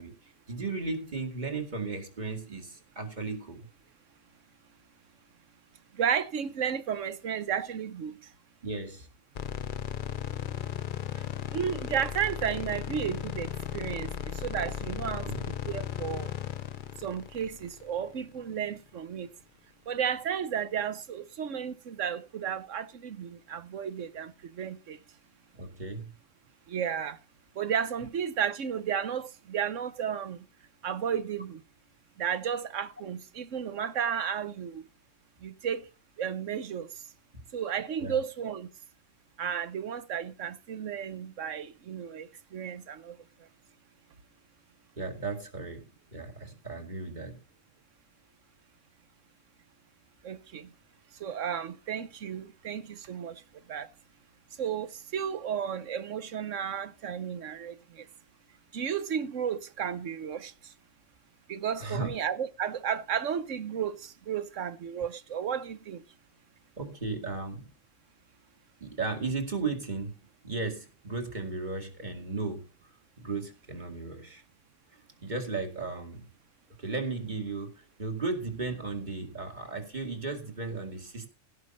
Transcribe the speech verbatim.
Did you really think learning from your experience is actually cool? Do I think learning from experience is actually good? Yes. Mm, there are times that it might be a good experience so that you know how to prepare for some cases or people learn from it. But there are times that there are so so many things that could have actually been avoided and prevented. Okay. Yeah, but there are some things that you know they are not they are not um avoidable, that just happens even no matter how you you take um measures. So I think Yeah. those ones are the ones that you can still learn by you know experience and all of that. Yeah, that's correct. Yeah, I, s- I agree with that. Okay, so um thank you thank you so much for that. So still on emotional timing and readiness, do you think growth can be rushed? Because for me, I don't, I, don't- I, I don't think growth growth can be rushed. Or what do you think? Okay. Um. Yeah, it's a two-way thing. Yes, growth can be rushed, and no, growth cannot be rushed. It's just like um. Okay, let me give you. You know, growth depend on the. Uh, I feel it just depends on the system.